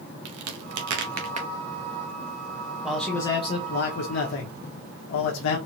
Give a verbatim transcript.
While she was absent, life was nothing. All its